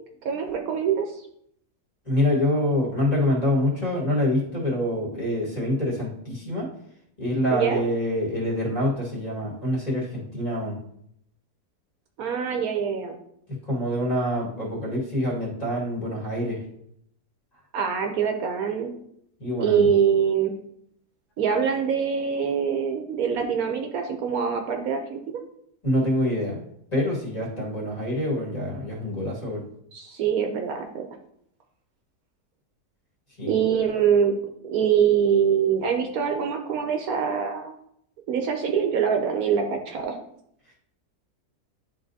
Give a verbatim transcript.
¿Qué me recomiendas? Mira, yo me han recomendado mucho, no la he visto, pero eh, se ve interesantísima. Es la ¿Ya? de El Eternauta, se llama, una serie argentina Ah, ya, ya, ya. que es como de una apocalipsis ambientada en Buenos Aires. Ah, qué bacán. Y bueno, Y, y hablan de, de Latinoamérica, así como aparte de Argentina. no tengo idea, pero si ya está en Buenos Aires, bueno, ya, ya es un golazo. Sí, es verdad, es verdad. Sí. Y, mm, y ¿has visto algo más como de esa, de esa serie? Yo la verdad ni la cachaba.